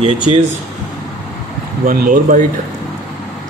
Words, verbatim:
ये चीज़, one more bite.